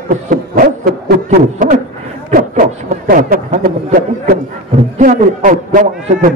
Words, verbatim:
sebagai ujung semen gagal sementara dan hanya menjadikan terjadi out gawang semen